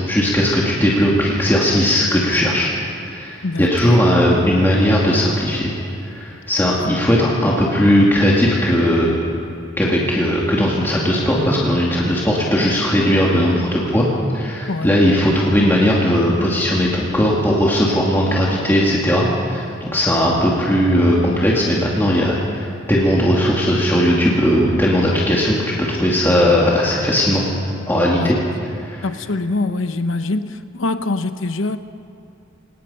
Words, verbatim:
jusqu'à ce que tu débloques l'exercice que tu cherches. Il y a toujours euh, une manière de simplifier. Ça, il faut être un peu plus créatif que, qu'avec, euh, que dans une salle de sport, parce que dans une salle de sport, tu peux juste réduire le nombre de poids. Là, il faut trouver une manière de positionner ton corps pour recevoir moins de gravité, et cetera. Donc c'est un peu plus euh, complexe, mais maintenant, il y a tellement de ressources sur YouTube, euh, tellement d'applications que tu peux trouver ça assez facilement, en réalité. Absolument, oui, j'imagine. Moi, quand j'étais jeune,